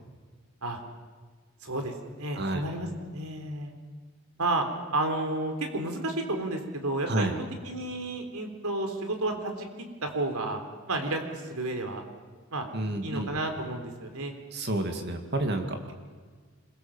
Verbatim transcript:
あ、そうですよね。そはい。うなりますよね。まあ、あの、結構難しいと思うんですけど、やっぱはい。り意図的に、うんと、仕事は断ち切った方が、まあ、リラックスする上では、まあ、うんいいのかうん。なと思うんですよね。そうですね、やっぱりなんか